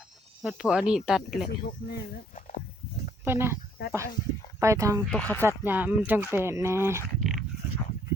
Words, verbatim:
รถพวกอันนี้ตัดแหละไปนะไปไปทางตกขตัดหญ้ามันจังเป็นแน่